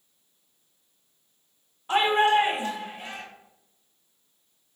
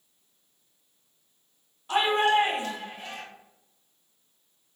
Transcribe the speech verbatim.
Are you ready?